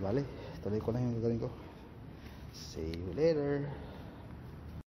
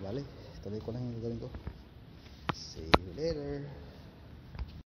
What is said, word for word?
Vale, tuloy ko lang yung gagawin ko. See you later.